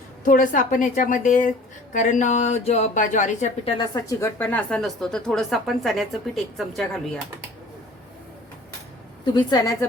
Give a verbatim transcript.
थोडंसं आपण याच्यामध्ये, कारण ज्व ज्वारीच्या पिठाला असा चिकटपणा असा नसतो, तर थोडंसं आपण चण्याचं पीठ एक चमचा घालूया. तुम्ही चण्याचं